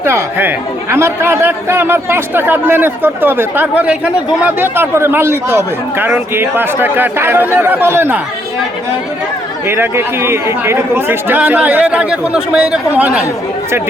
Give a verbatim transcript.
হ্যাঁ, আমার কার্ড একটা, আমার পাঁচটা কার্ড ম্যানেজ করতে হবে, তারপরে এখানে জমা দিয়ে তারপরে মাল নিতে হবে। কারণ কি এই পাঁচটা কার্ড কারণ এরা বলে না। এর আগে কি এরকম সিস্টেম? না না, এর আগে কোনো সময় এরকম হয় নাই।